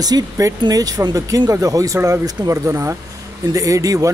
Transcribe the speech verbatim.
Received patronage from the king of the Hoysala, Vishnuvardhana, in the A D one